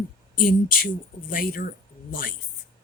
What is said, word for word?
into later life.